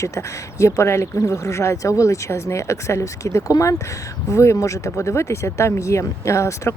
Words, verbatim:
Є перелік, він вигружається у величезний екселівський документ. Ви можете подивитися, там є строка